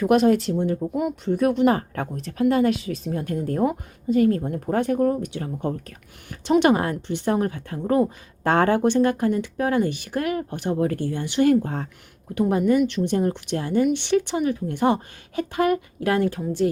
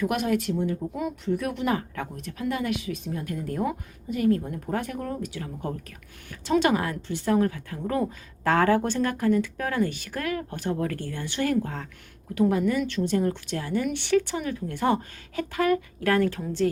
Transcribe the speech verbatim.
교과서의 지문을 보고 불교구나 라고 이제 판단하실 수 있으면 되는데요. 선생님이 이번에 보라색으로 밑줄 한번 그어볼게요. 청정한 불성을 바탕으로 나라고 생각하는 특별한 의식을 벗어버리기 위한 수행과 고통받는 중생을 구제하는 실천을 통해서 해탈이라는 경제